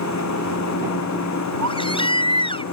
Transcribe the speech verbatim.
(no speech)